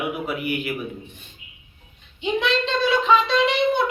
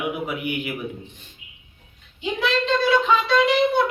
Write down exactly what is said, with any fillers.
તો કરીએ છીએ બધું. એમના એમ તો પેલો ખાતો નહીં મોટો